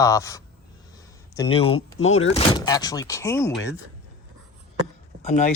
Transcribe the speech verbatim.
off. The new motor actually came with a nice